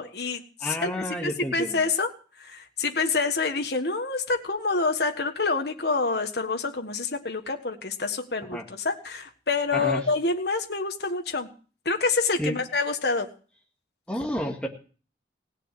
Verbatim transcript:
Y sí, sí, Ah, ya te sí pensé entendí. eso. Sí pensé eso y dije, no, está cómodo. O sea, creo que lo único estorboso como es es la peluca porque está súper Ajá, bultosa. Pero de ajá, ahí en más me gusta mucho. Creo que ese es el que más sí. me ha gustado. Oh,